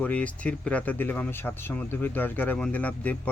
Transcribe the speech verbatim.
করি স্থির প্রাতে দিলাম আমি সাতশো মধ্যে দশ এগারো বন দিলাম দেব